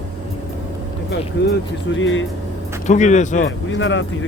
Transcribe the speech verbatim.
그러니까 그 기술이 독일에서 우리나라한테 이렇게